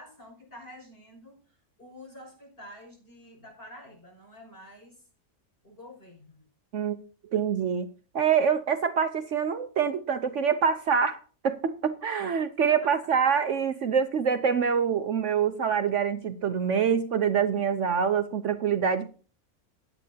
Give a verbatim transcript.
ação que está regendo os hospitais de, da Paraíba, não é mais o governo. Entendi. É, eu, essa parte assim eu não entendo tanto, eu queria passar, queria passar e, se Deus quiser, ter meu, o meu salário garantido todo mês, poder dar as minhas aulas com tranquilidade,